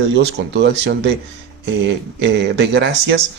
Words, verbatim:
Dios con toda acción de, eh, eh, de gracias